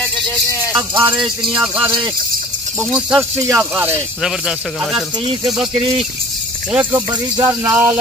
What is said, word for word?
अफारे इतनी अफारे बहुत सस्ती अफारे जबरदस्त। अगर तीस बकरी एक बरीगर नाल